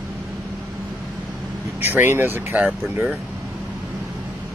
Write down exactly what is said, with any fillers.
You train as a carpenter.